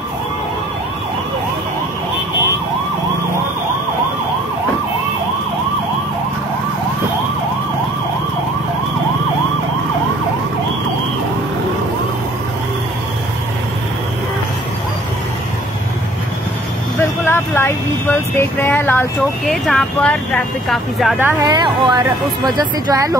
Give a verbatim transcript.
बिल्कुल आप live visuals देख रहे हैं लाल चौक के, जहां पर ट्रैफिक काफी ज्यादा है और उस वजह से जो है